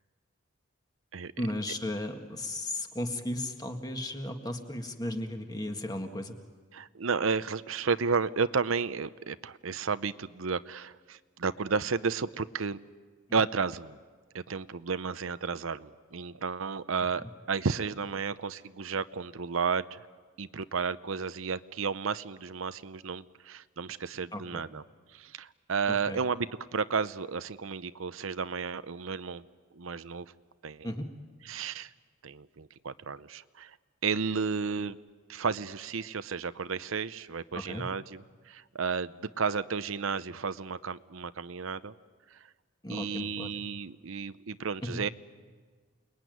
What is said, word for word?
É é Mas, eh, se conseguisse talvez eh, optasse por isso, mas diga, diga, ia dizer alguma coisa? não, é respectivamente eu também, eu epá, esse hábito de de acordar cedo é só porque eu atraso-me, eu tenho problemas em atrasar-me, então, ah, Ok. às seis da manhã consigo já controlar e preparar coisas e aqui ao máximo dos máximos não não me esquecer de Ok, nada. ok. Ah, é um hábito que por acaso, assim como indicou seis da manhã o meu irmão mais novo, que tem Uhum. tem vinte e quatro anos, ele faz exercício, ou seja, acorda às seis, vai para o Ok. ginásio, ah, de casa até o ginásio faz uma cam uma caminhada, Ótimo, ótimo. e e e pronto, Uhum.